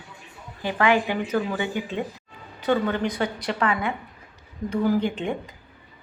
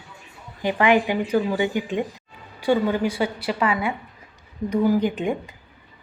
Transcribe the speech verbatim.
हे पहा इथे मी चुरमुरे घेतलेत. चुरमुरे मी स्वच्छ पाण्यात धुवून घेतलेत.